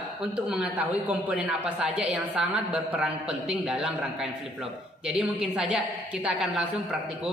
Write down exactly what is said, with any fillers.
untuk mengetahui komponen apa saja yang sangat berperan penting dalam rangkaian flip-flop. Jadi mungkin saja kita akan langsung praktikum.